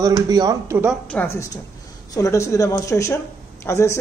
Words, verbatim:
will be on through the transistor. So let us see the demonstration. As I said,